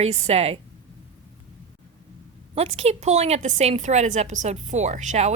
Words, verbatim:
say. Let's keep pulling at the same thread as episode four, shall we?